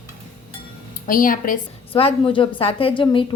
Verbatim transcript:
અહીંયા આપણે સ્વાદ મુજબ સાથે જ મીઠું